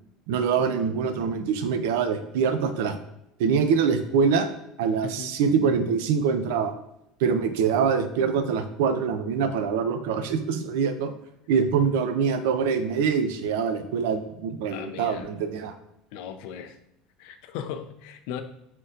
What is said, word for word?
no lo daban en ningún otro momento y yo me quedaba despierto hasta las... Tenía que ir a la escuela a las siete y cuarenta y cinco entraba, pero me quedaba despierto hasta las cuatro de la mañana para ver Los Caballeros Zodíacos y después me dormía dos horas y media y llegaba a la escuela Ah, reventado, no mira. entendía nada. No, pues. No, no,